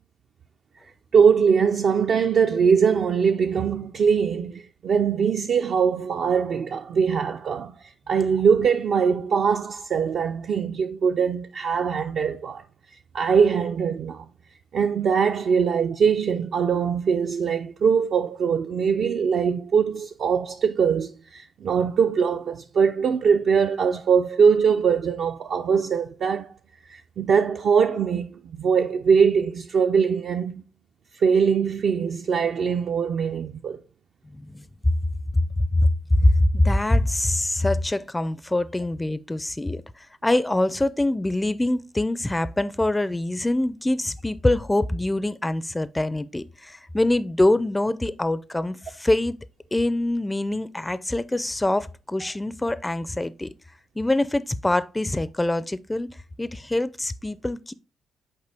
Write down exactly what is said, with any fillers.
Totally, and sometimes the reason only become clean when we see how far we, co- we have come. I look at my past self and think you couldn't have handled what I handled now. And that realization alone feels like proof of growth. Maybe life puts obstacles not to block us, but to prepare us for future version of ourselves that that thought make voi- waiting, struggling, and failing feel slightly more meaningful. That's such a comforting way to see it. I also think believing things happen for a reason gives people hope during uncertainty. When you don't know the outcome, faith in meaning acts like a soft cushion for anxiety. Even if it's partly psychological, it helps people